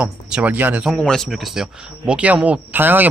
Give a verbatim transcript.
제발 이 안에 성공을 했으면 좋겠어요. 먹이야 뭐 다양하게